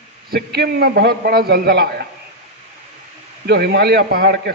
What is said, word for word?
सिक्किम में बहुत बड़ा जलजला आया जो हिमालय पहाड़ के